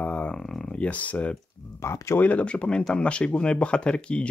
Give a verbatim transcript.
jest babcią, o ile dobrze pamiętam, naszej głównej bohaterki.